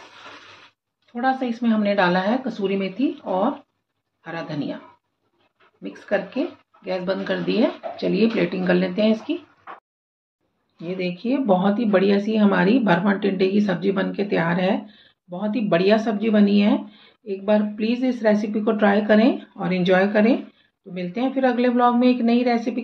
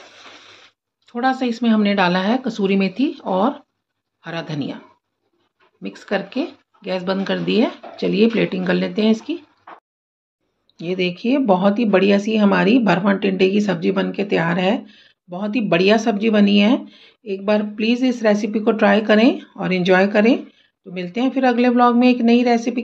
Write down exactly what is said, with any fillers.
थोड़ा सा इसमें हमने डाला है कसूरी मेथी और हरा धनिया। मिक्स करके गैस बंद कर दी है। चलिए प्लेटिंग कर लेते हैं इसकी। ये देखिए बहुत ही बढ़िया सी हमारी भरवन टिंडे की सब्ज़ी बन के तैयार है। बहुत ही बढ़िया सब्ज़ी बनी है। एक बार प्लीज़ इस रेसिपी को ट्राई करें और एंजॉय करें। तो मिलते हैं फिर अगले ब्लॉग में एक नई रेसिपी